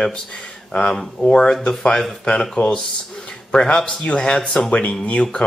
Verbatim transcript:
um, or the Five of Pentacles. Perhaps you had somebody new come